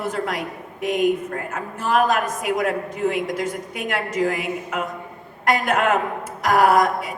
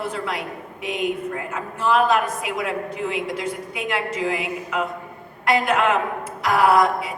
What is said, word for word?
Those are my favorite. I'm not allowed to say what I'm doing, but there's a thing I'm doing. Uh, and um, uh,